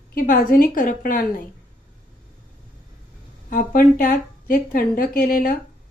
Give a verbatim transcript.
की बाजूनी करपणार नाही. आपण त्यात जे थंड केलेलं